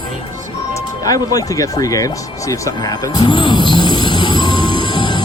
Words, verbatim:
I would like to get free games, see if something happens.